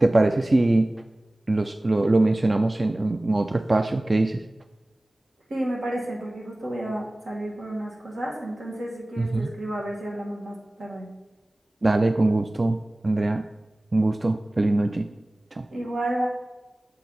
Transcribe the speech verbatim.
¿Te parece si los- lo, lo mencionamos en, en otro espacio? ¿Qué dices? Sí, me parece, porque justo voy a salir por unas cosas, entonces si quieres te Ujú. escribo a ver si hablamos más tarde. Dale, con gusto, Andrea. Un gusto. Feliz noche. Chao. Igual.